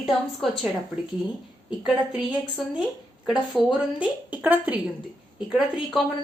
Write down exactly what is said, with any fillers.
ఈ టర్మ్స్కి వచ్చేటప్పటికి ఇక్కడ త్రీ ఎక్స్ ఉంది, ఇక్కడ ఫోర్ ఉంది, ఇక్కడ త్రీ ఉంది, ఇక్కడ త్రీ కామన్